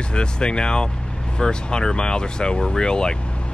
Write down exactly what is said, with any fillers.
to this thing now. First hundred miles or so were real like